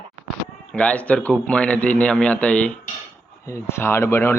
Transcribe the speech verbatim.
guys तर खूप मेहनतीने आम्ही आता हे झाड बनवलं